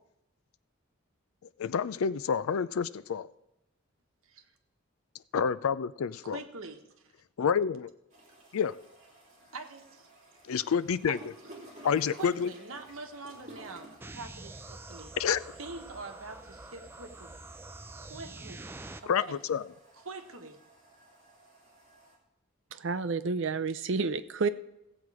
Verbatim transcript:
It probably Kendra's fault. Her and Tristan fault. Her and probably Kendra's fault. Quickly. Raymond, yeah. I just. It's quick detective. Oh, you said quickly? quickly? Not much longer now. Things are about to shift quickly. Quickly. Proper time. Quickly. Hallelujah. I receive it quick.